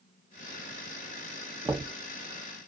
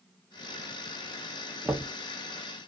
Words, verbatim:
(no speech)